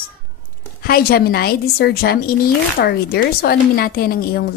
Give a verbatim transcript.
Hi Gemini, this is your Gem in your Tarot reader. So alamin natin ang iyong